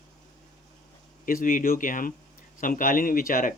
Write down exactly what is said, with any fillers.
इस वीडियो के हम समकालीन विचारक